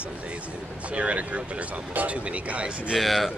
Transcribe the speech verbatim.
Some days you're in a group and there's almost too many guys. Yeah.